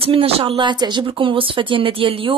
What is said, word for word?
نتمنى ان شاء الله تعجب لكم الوصفه ديالنا ديال اليوم.